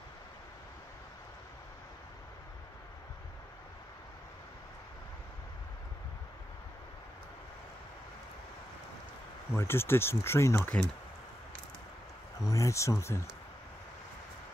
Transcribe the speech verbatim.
We just did some tree knocking and we had something.